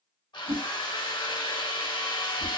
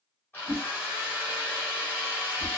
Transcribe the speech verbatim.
(no speech)